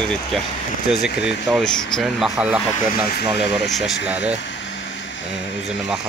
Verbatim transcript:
Kreditga imtiyozli kredit olish uchun mahalla hokimiyat namoyishlari ishlashiladi. O'zini